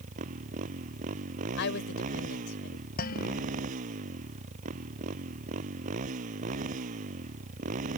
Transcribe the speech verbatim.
I was the dependent.